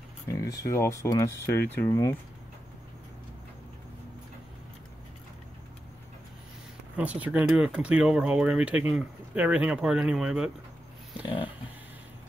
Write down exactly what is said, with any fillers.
And this is also necessary to remove. Well, since we're going to do a complete overhaul, we're going to be taking everything apart anyway, but yeah.